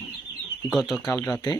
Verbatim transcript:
গতকাল রাতে